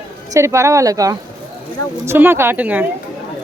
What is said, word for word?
சரி பரவாயில்லக்கா, சும்மா காட்டுங்க.